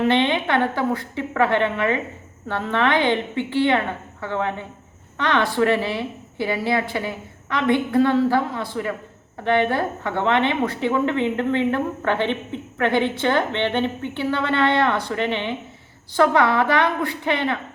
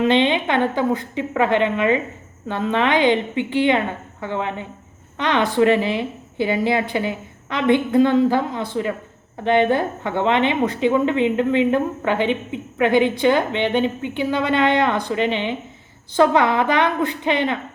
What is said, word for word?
നന്നേ കനത്ത മുഷ്ടിപ്രഹരങ്ങൾ നന്നായി ഏൽപ്പിക്കുകയാണ് ഭഗവാനെ ആ അസുരനെ, ഹിരണ്യാക്ഷനെ. അഭിഘ്നന്ധം അസുരം, അതായത് ഭഗവാനെ മുഷ്ടി കൊണ്ട് വീണ്ടും വീണ്ടും പ്രഹരിപ്പി പ്രഹരിച്ച് വേദനിപ്പിക്കുന്നവനായ അസുരനെ സ്വപാദാങ്കുഷ്ഠേന